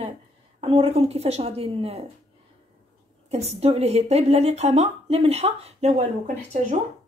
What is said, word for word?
غنوريكم كيفاش غادي كنسدو عليه يطيب. لا لقامه لا ملحه لا والو. كنحتاجو